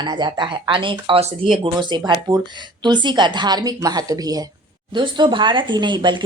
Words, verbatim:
माना जाता है। अनेक औषधीय गुणों से भरपूर तुलसी का धार्मिक महत्व भी है। दोस्तों भारत ही नहीं बल्कि